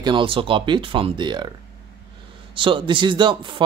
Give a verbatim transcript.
can also copy it from there. So this is the